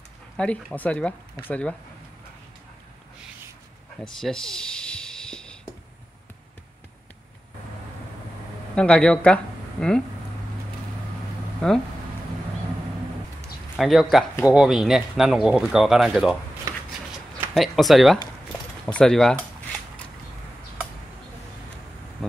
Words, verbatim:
ハリ、お座りはお座りはよしよし。なんかあげようか。うんうんあげようか。ご褒美にね。何のご褒美かわからんけど。はい、お座りはお座りは